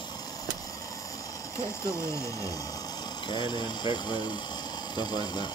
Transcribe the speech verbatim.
Can't do anything. Cannon, Beckman, stuff like that.